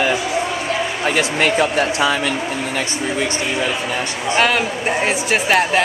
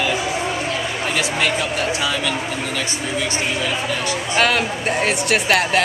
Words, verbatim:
I guess make up that time in, in the next three weeks to be ready for nationals? Um, it's just that that.